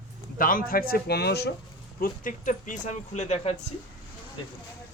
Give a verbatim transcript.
দাম থাকছে পনেরোশো। প্রত্যেকটা পিস আমি খুলে দেখাচ্ছি, দেখুন।